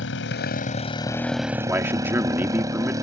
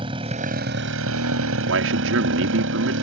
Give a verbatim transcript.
Why should Germany be permitted